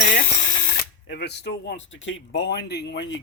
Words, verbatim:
If it still wants to keep binding when you